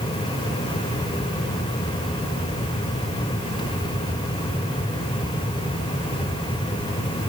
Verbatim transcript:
(no speech)